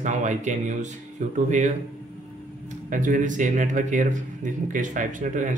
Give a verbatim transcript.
now I can use YouTube here. As you can see, same network here, this Mukesh five G network, and